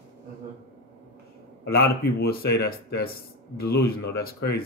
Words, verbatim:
Mm-hmm. A lot of people would say that's that's delusional, that's crazy.